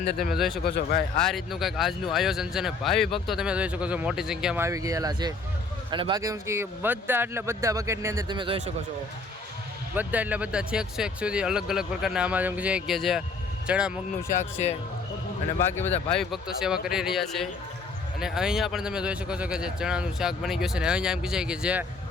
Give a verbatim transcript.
અંદર તમે જોઈ શકો છો ભાઈ આ રીતનું કંઈક આજનું આયોજન છે ને ભાવિ ભક્તો તમે જોઈ શકો છો મોટી સંખ્યામાં આવી ગયેલા છે અને બાકી કે બધા એટલે બધા બકેટની અંદર તમે જોઈ શકો છો બધા એટલે બધા છેક છેક સુધી અલગ અલગ પ્રકારના આમાં એમ છે કે જે ચણા મગનું શાક છે અને બાકી બધા ભાવિ ભક્તો સેવા કરી રહ્યા છે અને અહીંયા પણ તમે જોઈ શકો છો કે જે ચણાનું શાક બની ગયું છે ને અહીંયા એમ કહે છે કે જે